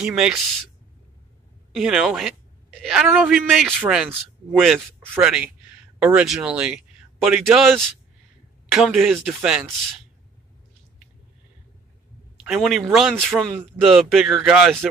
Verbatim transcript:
he makes, you know, I don't know if he makes friends with Freddy originally, but he does come to his defense. And when he runs from the bigger guys that